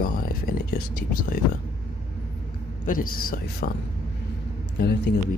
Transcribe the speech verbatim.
drive and it just tips over. But it's so fun. I don't think it'll be